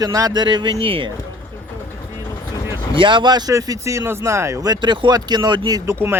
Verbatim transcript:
на деревині. Я вас офіційно знаю. Ви триходки на одних документах.